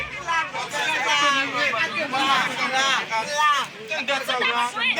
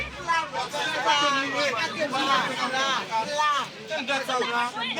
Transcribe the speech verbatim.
Lang. Lang. Lang.